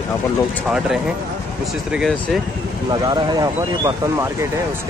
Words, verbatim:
यहाँ पर लोग छांट रहे हैं, उसी तरीके से नज़ारा है। यहाँ पर ये बर्तन मार्केट है उसके